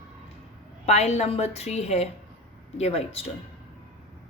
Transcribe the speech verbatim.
Pile number three है ये white stone.